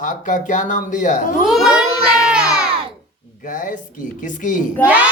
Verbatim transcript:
आग का क्या नाम दिया? गैस की। किसकी?